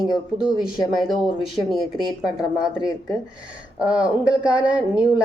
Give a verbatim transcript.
நீங்கள் ஒரு புது விஷயம், ஏதோ ஒரு விஷயம் நீங்கள் க்ரியேட் பண்ணுற மாதிரி இருக்குது. உங்களுக்கான நியூ